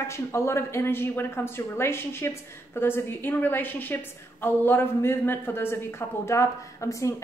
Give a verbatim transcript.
a lot of energy when it comes to relationships. For those of you in relationships, a lot of movement. For those of you coupled up, I'm seeing